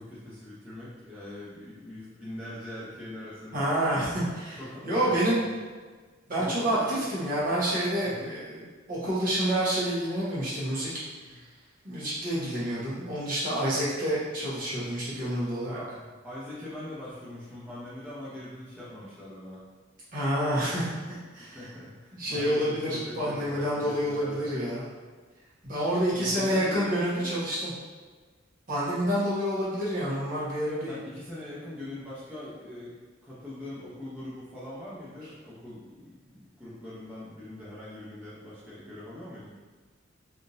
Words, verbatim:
fakültesi bitirmek yani yüz binlerce erkeğin arasında. Ha. Yok benim ben çok aktiftim ya. Ben şeyde e, okul dışında her şeyle ilgileniyordum işte müzik. Müzikle ilgileniyordum. Onun dışında Isaac'te çalışıyordum işte gönüllü olarak. Isaac'e ben de başvurmuştum pandemide ama geri hiç yapmamışlardı bana. Ha. Şey olabilir, pandemiden dolayı olabilir ya. Ben orada iki sene yakın gönüllü çalıştım. Pandemiden dolayı olabilir yani. Onlar bir ara bir... Yani iki sene yakın gönüllü başka e, katıldığın okul grubu falan var mıydı? Okul gruplarından birinde herhangi birinde başka görev alıyor muydun?